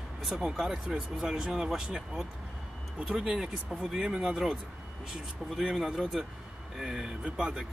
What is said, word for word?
wysoką karę, która jest uzależniona właśnie od utrudnień, jakie spowodujemy na drodze. Jeśli spowodujemy na drodze wypadek